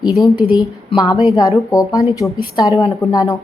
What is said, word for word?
ఇదేంటిది, మావయ్య గారు కోపాన్ని చూపిస్తారు అనుకున్నాను.